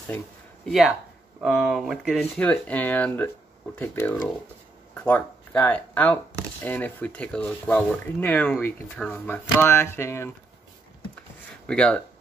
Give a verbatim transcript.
thing. Yeah, um, let's get into it, and we'll take the little Clark guy out, and if we take a look while we're in there, we can turn on my flash, and we got